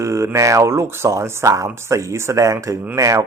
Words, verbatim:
คือแนวลูกศรสามสีแสดงถึงแนว